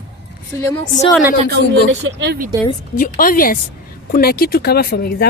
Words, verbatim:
So nataka unionyeshe evidence. You obvious kuna kitu kama for example